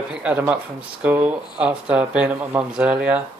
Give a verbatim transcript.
I picked Adam up from school after being at my mum's earlier.